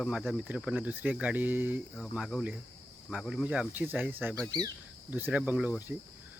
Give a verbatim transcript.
माझा मित्र पण दुसरी एक गाडी मागवली आहे. मागवली म्हणजे आमचीच आहे, साहेबाची, दुसऱ्या बंगलोवरची.